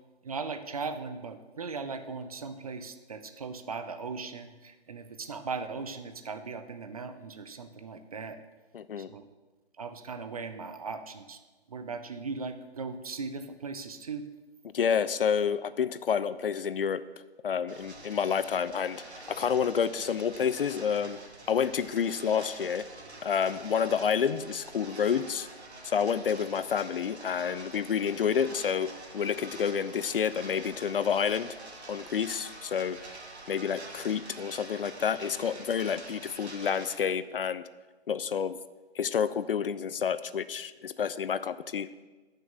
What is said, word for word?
you know, I like traveling, but really I like going someplace that's close by the ocean. And if it's not by the ocean, it's got to be up in the mountains or something like that. Mm-hmm. So I was kind of weighing my options. What about you? You like to go see different places too? Yeah, so I've been to quite a lot of places in Europe um, in, in my lifetime, and I kind of want to go to some more places. Um, I went to Greece last year. Um, one of the islands is called Rhodes. So I went there with my family and we really enjoyed it. So we're looking to go again this year, but maybe to another island on Greece. So maybe like Crete or something like that. It's got very like beautiful landscape and lots of historical buildings and such, which is personally my cup of tea.